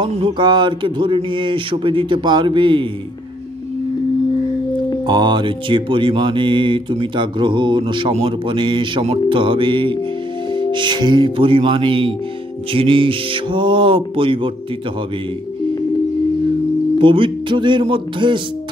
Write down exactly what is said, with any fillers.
অন্ধকারকে ধরে নিয়ে সঁপে দিতে পারবে, আর যে পরিমাণে তুমি তা গ্রহণ ও সমর্পণে সমর্থ হবে, সেই পরিমাণে জিনিস সব পরিবর্তিত হবে। পবিত্রদের মধ্যে